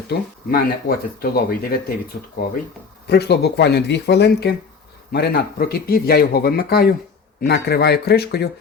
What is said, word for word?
У мене оцет столовий дев'ять відсотків. Пройшло буквально дві хвилинки. Маринад прокипів, я його вимикаю, накриваю кришкою